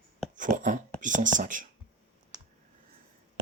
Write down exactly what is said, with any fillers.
fois un puissance cinq.